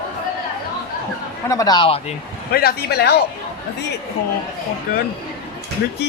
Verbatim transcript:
ไม่ธรรมดาว่ะจริงเฮ้ยดาซี่ไปแล้วดาซี่โหโหดเกินลึกกี้